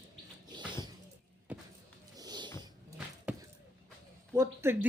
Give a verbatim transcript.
প্রত্যেক